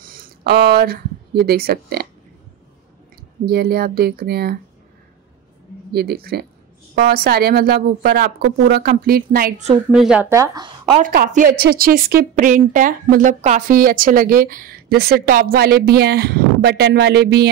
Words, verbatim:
और ये देख सकते हैं, ये ले आप देख रहे हैं, ये देख रहे हैं बहुत सारे, मतलब ऊपर आपको पूरा कंप्लीट नाइट सूट मिल जाता है। और काफ़ी अच्छे अच्छे इसके प्रिंट हैं, मतलब काफ़ी अच्छे लगे, जैसे टॉप वाले भी हैं, बटन वाले भी हैं।